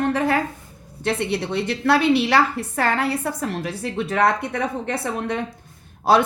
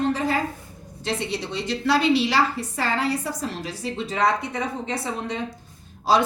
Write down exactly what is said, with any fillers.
समुद्र है, जैसे ये देखो ये जितना भी नीला हिस्सा है ना ये सब समुद्र, जैसे गुजरात की तरफ हो गया समुद्र और